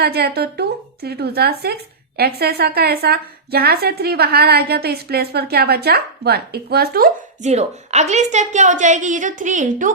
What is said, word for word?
आ जाए तो to, three to जा सिक्स, एक्स ऐसा का ऐसा, यहां से थ्री बाहर आ गया तो इस प्लेस पर क्या बचा वन इक्वल टू जीरो। अगली स्टेप क्या हो जाएगी, ये जो थ्री इंटू